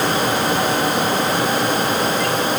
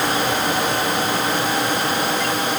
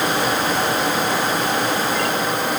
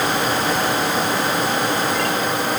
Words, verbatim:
(no speech)